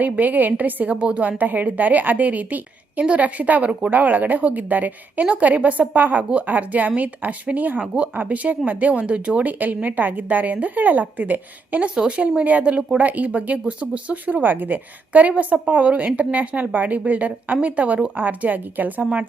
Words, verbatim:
ಬೇಗ ಎಂಟ್ರಿ ಸಿಗಬಹುದು ಅಂತ ಹೇಳಿದ್ದಾರೆ. ಅದೇ ರೀತಿ ಇಂದು ರಕ್ಷಿತಾ ಅವರು ಕೂಡ ಒಳಗಡೆ ಹೋಗಿದ್ದಾರೆ. ಇನ್ನು ಕರಿಬಸಪ್ಪ ಹಾಗೂ ಆರ್ಜೆ ಅಮಿತ್, ಅಶ್ವಿನಿ ಹಾಗೂ ಅಭಿಷೇಕ್ ಮಧ್ಯೆ ಒಂದು ಜೋಡಿ ಎಲಿಮಿನೇಟ್ ಆಗಿದ್ದಾರೆ ಎಂದು ಹೇಳಲಾಗ್ತಿದೆ. ಇನ್ನು ಸೋಷಿಯಲ್ ಮೀಡಿಯಾದಲ್ಲೂ ಕೂಡ ಈ ಬಗ್ಗೆ ಗುಸುಗುಸು ಶುರುವಾಗಿದೆ. ಕರಿಬಸಪ್ಪ ಅವರು ಇಂಟರ್ನ್ಯಾಷನಲ್ ಬಾಡಿ ಬಿಲ್ಡರ್, ಅಮಿತ್ ಅವರು ಆರ್ಜೆ ಆಗಿ ಕೆಲಸ ಮಾಡ್ತಾರೆ.